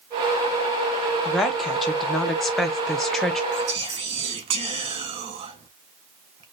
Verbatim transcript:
Ratcatcher did not expect this treachery.